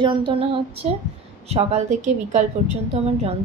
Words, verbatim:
যন্ত্রণা হচ্ছে, সকাল থেকে বিকাল পর্যন্ত আমার যন্ত্রণা